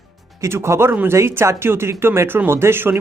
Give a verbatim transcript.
কিছু খবর অনুযায়ী চারটি অতিরিক্ত মেট্রোর মধ্যে শনি